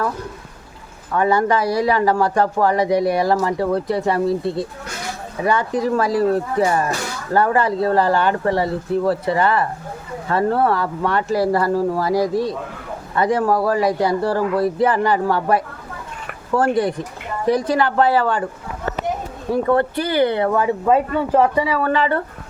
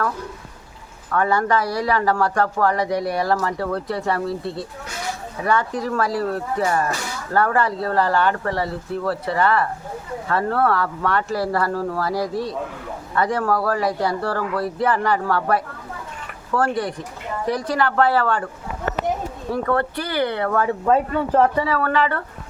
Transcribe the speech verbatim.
వాళ్ళంతా వేయలేండి మా తప్పు వాళ్ళదే వెళ్ళమంటే వచ్చేసాము ఇంటికి. రాత్రి మళ్ళీ లవడాలు గివలాలు ఆడపిల్లలు తీవచ్చారా హన్ను ఆ మాటలేంది హన్ను నువ్వు అనేది, అదే మగవాళ్ళు అయితే ఎంత దూరం పోయిద్ది అన్నాడు మా అబ్బాయి ఫోన్ చేసి. తెలిసిన అబ్బాయి వాడు. ఇంక వచ్చి వాడు బయట నుంచి వస్తూనే ఉన్నాడు.